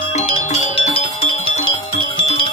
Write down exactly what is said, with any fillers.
(no speech)